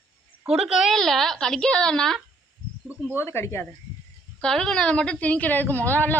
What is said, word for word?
கொடுக்கவே இல்லை. கடிக்காதண்ணா. கொடுக்கும்போது கடிக்காத. கழுகுனதை மட்டும் திணிக்கிறதுக்கு முதல்ல